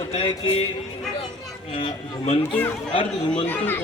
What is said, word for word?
होता है कि घुमंतु अर्ध घुमंतु